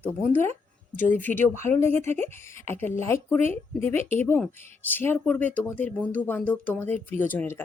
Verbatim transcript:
তো বন্ধুরা, যদি ভিডিও ভালো লেগে থাকে একটা লাইক করে দেবে এবং শেয়ার করবে তোমাদের বন্ধু বান্ধব, তোমাদের প্রিয়জনের কাছে।